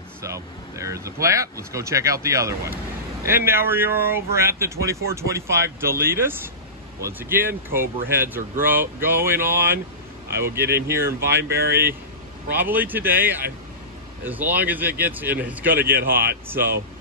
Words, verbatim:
So there's the plant. Let's go check out the other one. And now we're over at the twenty-four twenty-five Deletus. Once again, Cobra heads are grow going on. I will get in here in Vineberry probably today, I, as long as it gets, and it's gonna get hot, so